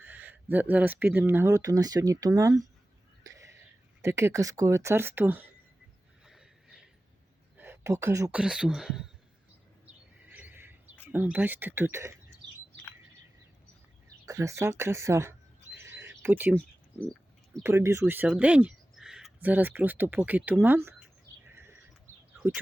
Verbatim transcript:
Зараз підемо на город, у нас сьогодні туман. Таке казкове царство. Покажу красу. О, бачите, тут краса, краса. Потім пробіжуся в день. Зараз просто поки туман.